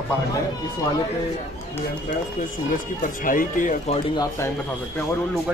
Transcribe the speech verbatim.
part है, इस वाले पे नियंत्रण पे सूरज की परछाई के अकॉर्डिंग आप टाइम बता सकते हैं और वो लोग